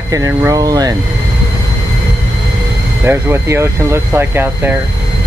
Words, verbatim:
Rocking and rolling. There's what the ocean looks like out there.